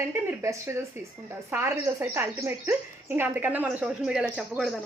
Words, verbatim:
అంటే మీరు best results తీసుకుంటారు. సార్ రిజల్ట్స్ అయితే అల్టిమేట్, ఇంకా అంతకన్నా మన సోషల్ మీడియాలో చెప్పకూడదు.